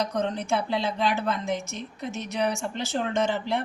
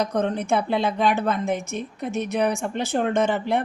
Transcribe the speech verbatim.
करून इथं आपल्याला गाठ बांधायची. कधी ज्यावेळेस आपला शोल्डर आपल्या